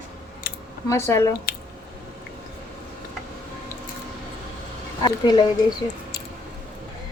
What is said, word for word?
મસાલો આ ફેલાવી દઈશું.